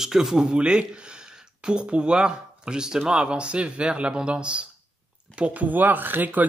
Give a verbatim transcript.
ce que vous voulez pour pouvoir justement avancer vers l'abondance, pour pouvoir récolter